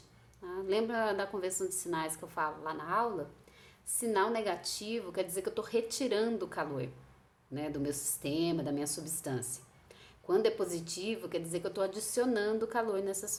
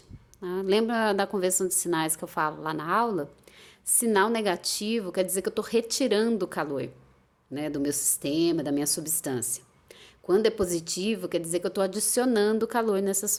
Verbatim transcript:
Né? Lembra da convenção de sinais que eu falo lá na aula? Sinal negativo quer dizer que eu estou retirando o calor, né, do meu sistema, da minha substância. Quando é positivo, quer dizer que eu estou adicionando calor nessa